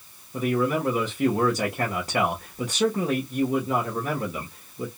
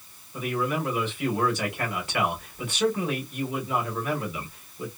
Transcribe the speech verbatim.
Whether you remember those few words I cannot tell, but certainly you would not have remembered them. Would